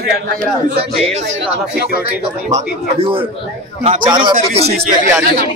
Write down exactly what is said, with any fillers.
Jail security तो नहीं होती। चारों एप्लीकेशन पे भी आ रही है।